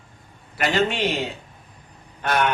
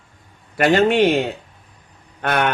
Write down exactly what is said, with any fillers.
ก็ยังมีอ่า